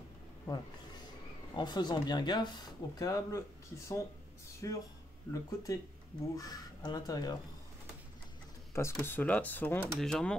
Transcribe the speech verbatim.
Voilà. En faisant bien gaffe aux câbles qui sont sur le côté bouche à l'intérieur. Parce que ceux-là seront légèrement